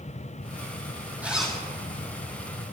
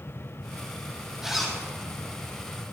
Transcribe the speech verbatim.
(no speech)